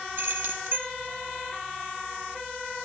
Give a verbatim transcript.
(no speech)